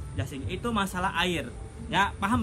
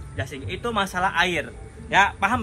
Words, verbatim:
Itu masalah air. Ya, paham?